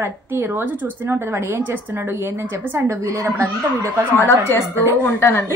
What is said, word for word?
ప్రతిరోజు చూస్తూనే ఉంటుంది వాడు ఏం చేస్తున్నాడు ఏందని చెప్పేసి. అండ్ వీలైనప్పుడు అంతా వీడియో కాల్ ఫాలో అప్ చేస్తూ ఉంటానండి.